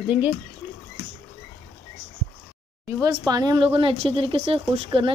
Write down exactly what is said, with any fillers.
देंगे। व्यूवर्स, पानी हम लोगों ने अच्छे तरीके से खुश करना